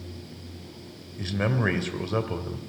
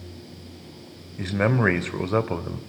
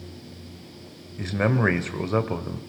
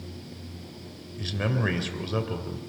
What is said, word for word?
His memories rose up of them.